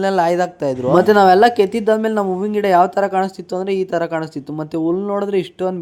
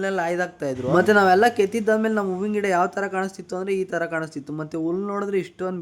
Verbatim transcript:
ಆಯ್ದಾಗ್ತಾ ಇದ್ರು. ಮತ್ತೆ ನಾವೆಲ್ಲ ಕೆತ್ತಿದ್ದಾದ್ಮೇಲೆ ನಮ್ಮ ಹೂವಿನ ಗಿಡ ಯಾವ ತರ ಕಾಣಿಸ್ತಿತ್ತು ಅಂದ್ರೆ ಈ ತರ ಕಾಣಿಸ್ತಿತ್ತು. ಮತ್ತೆ ಹುಲ್ ನೋಡಿದ್ರೆ ಇಷ್ಟೊಂದು